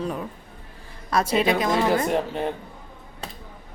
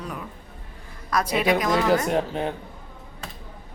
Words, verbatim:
আচ্ছা এটা কেমন হবে? আপনার